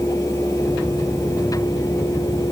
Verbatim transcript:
(no speech)